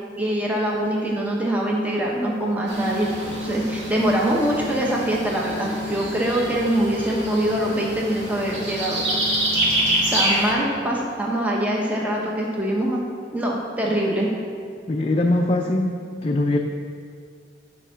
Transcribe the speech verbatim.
y ella era la única y no nos dejaba integrarnos con más nadie. Entonces demoramos mucho en esa fiesta, la verdad. Yo creo que nos hubiésemos ido a los veinte minutos a haber llegado. Tan mal pasamos allá ese rato que estuvimos. No, terrible. Oye, era más fácil que no hubiera